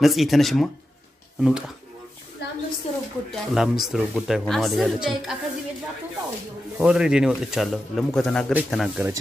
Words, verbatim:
نسي تنشمو نوطا لامسترو ጉዳይ لامسترو ጉዳይ ሆኗል ያለች ኦሬዲ ነው ወጥቻለሁ ለሙ ከተናገረች ተናገረች